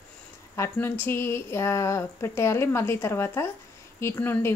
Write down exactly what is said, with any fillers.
అటు నుంచి పెట్టేయాలి, మళ్ళీ తర్వాత ఇటు నుండి